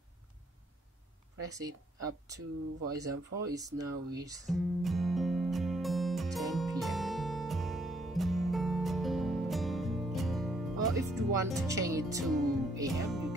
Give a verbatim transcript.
press it up to, for example, it's now is ten p m Or if you want to change it to A M, you